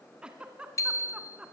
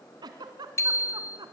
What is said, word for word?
(no speech)